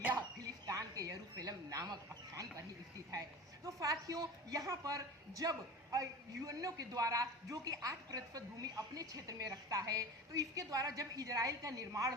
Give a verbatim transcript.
यह फिलिस्तीन के यरूशलेम नामक स्थान पर ही स्थित है। तो साथियों, यहाँ पर जब यूएनओ के द्वारा, जो कि आठ प्रतिशत भूमि अपने क्षेत्र में रखता है, तो इसके द्वारा जब इजराइल का निर्माण